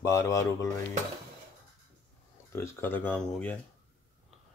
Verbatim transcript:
बार बार उबल रही है। तो इसका तो काम हो गया है।